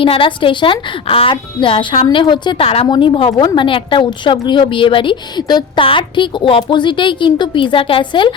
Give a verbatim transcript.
কিনারা স্টেশন আর সামনে হচ্ছে তারামণি ভবন, মানে একটা উৎসব গৃহ বিয়েবাড়ি। তো তার ঠিক অপোজিটেই কিন্তু পিজা ক্যাসেল।